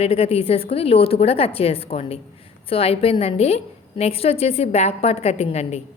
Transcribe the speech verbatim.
సపరేట్గా తీసేసుకుని లోతు కూడా కట్ చేసుకోండి. సో అయిపోయిందండి. నెక్స్ట్ వచ్చేసి బ్యాక్ పార్ట్ కటింగ్ అండి.